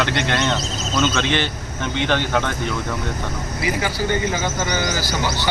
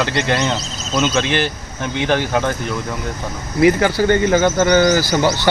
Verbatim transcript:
ਛੱਡ ਕੇ ਗਏ ਆ ਉਹਨੂੰ ਕਰੀਏ। ਉਮੀਦ ਆ ਜੀ ਸਾਡਾ ਸਹਿਯੋਗ ਦੇਵਾਂਗੇ ਤੁਹਾਨੂੰ। ਉਮੀਦ ਕਰ ਸਕਦੇ ਕਿ ਲਗਾਤਾਰ